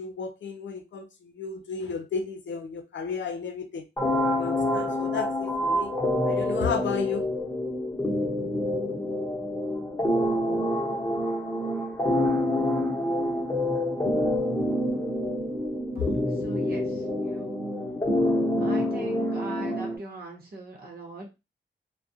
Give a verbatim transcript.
you working, when it comes to you doing your dailies and your career and everything. You understand? So that's it for me. I don't know. How about you? So yes, you know, I think I loved your answer a lot.